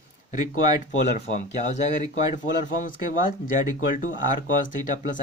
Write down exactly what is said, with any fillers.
required polar form क्या हो जाएगा, रिक्वायर्ड पोलर फॉर्म उसके बाद Z equal to are cos theta plus